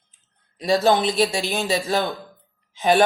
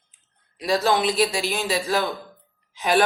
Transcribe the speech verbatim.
இந்த இடத்துல உங்களுக்கே தெரியும், இந்த இடத்துல ஹலோ